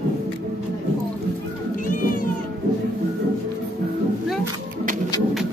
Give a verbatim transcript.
(no speech)